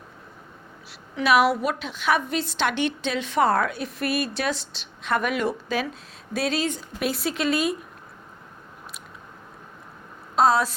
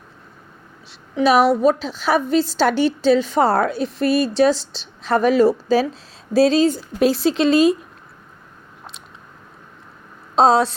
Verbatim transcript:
Now, what have we studied till far? If we just have a look, then there is basically a